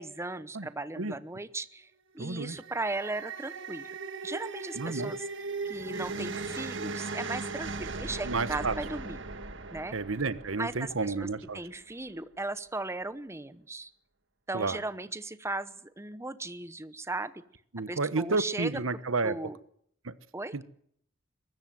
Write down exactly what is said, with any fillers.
anos Ah, trabalhando à foi? noite, e Tudo isso isso? para ela era tranquilo. Geralmente as Ah, não. pessoas que não têm filhos é mais tranquilo, ele chega em Mais casa, vai fácil. dormir, né. É evidente, aí não Mas tem as como, né, pessoas mais que têm fácil. filho, elas toleram menos. Então, Claro. geralmente se faz um rodízio, sabe. A E qual e os pessoa teus chega filhos para o naquela para época? o Mas oi? e